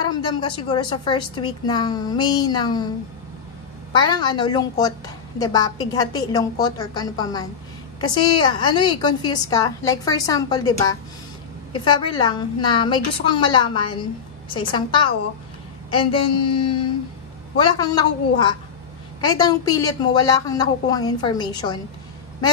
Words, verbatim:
Ramdam ka siguro sa first week ng May ng parang ano, lungkot, 'di ba? Pighati, lungkot or kano pa man. Kasi ano eh, confused ka. Like for example, 'di ba? If ever lang na may gusto kang malaman sa isang tao and then wala kang nakukuha. Kahit anong pilit mo, wala kang nakukuhang information.